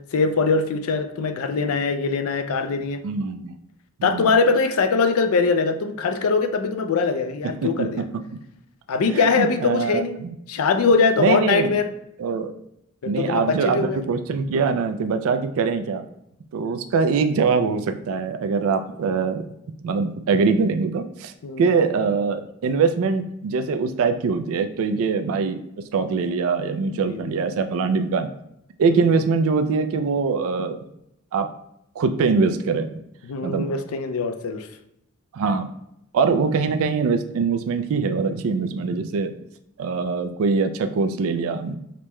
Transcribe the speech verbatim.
Save for your future, तुम्हें घर लेना है, ये लेना है, कार लेनी है, हम्म, तब हम्म, तुम्हारे पे तो एक साइकोलॉजिकल बैरियर रहेगा, तुम खर्च करोगे तब भी तुम्हें बुरा लगेगा यार क्यों कर दिया। अभी क्या है, अभी तो कुछ है ही नहीं, हाँ, शादी हो जाए तो नहीं और नहीं नाइटमेयर, तो फिर तो नहीं, तुम्हें आप जो बच्चे भी हो आपने जो गए। क्वेश्चन किया ना कि बचा के करें क्या, तो उसका एक जवाब हो सकता है, अगर आप अ, मतलब एग्री करेंगे तो, कि हम्म, इन्वेस्टमेंट जैसे उस टाइप की होती है, एक तो ये भाई स्टॉक ले लिया या म्यूचुअल फंड या ऐसा फलान ढिमकान। एक इन्वेस्टमेंट जो होती है कि वो अ, आप खुद पे इन्वेस्ट करें, मतलब इन्वेस्टिंग इन योर सेल्फ। हाँ, और वो कहीं ना कहीं इन्वेस्ट इन्वेस्टमेंट ही है, और अच्छी इन्वेस्टमेंट है। जैसे अ, कोई अच्छा कोर्स ले लिया,